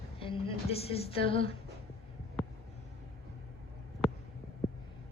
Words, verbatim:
And this is the